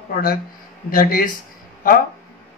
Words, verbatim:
product, that is a